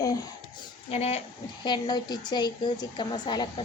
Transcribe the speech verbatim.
ഇങ്ങനെ എണ്ണ ഒറ്റിച്ച് അതിലേക്ക് ചിക്കൻ മസാല ഒക്കെ